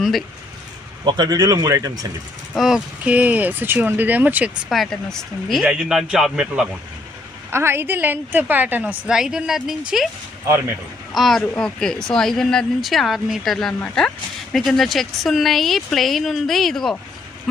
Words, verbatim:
ఉంది. ఒక వీడియోలో మూడు ఐటమ్స్ అండి. ఓకే, సో చూడండి ఇదేమో చెక్స్ ప్యాటర్న్ వస్తుంది. ఇది ఐదున్నర నుంచి ఆరు మీటర్ లాగా ఉంటుంది. ఆహా, ఇది లెంత్ ప్యాటర్న్ వస్తుంది. ఐదున్నర నుంచి ఆరు మీటర్లు. ఆరు ఓకే, సో ఐదున్నర నుంచి ఆరు మీటర్లు అనమాట. మీకు ఇందులో చెక్స్ ఉన్నాయి, ప్లెయిన్ ఉంది. ఇదిగో